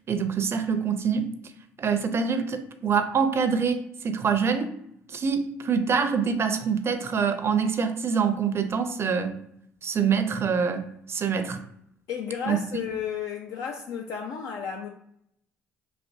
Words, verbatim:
et donc ce cercle continue. Euh, cet adulte pourra encadrer ces trois jeunes qui, plus tard, dépasseront peut-être euh, en expertise et en compétences euh, ce maître. Euh, ce maître. Et grâce, euh, grâce notamment à la